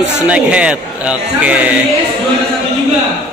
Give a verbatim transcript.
Snakehead, oke. Okay.